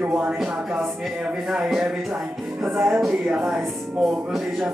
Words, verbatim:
You want it hot, cause me every night, every time. Cause I realize more religion